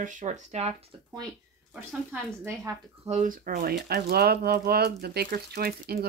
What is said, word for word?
short-staffed to the point, or sometimes they have to close early. I love, love, love the Baker's Choice English